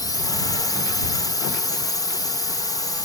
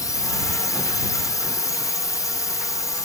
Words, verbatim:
(no speech)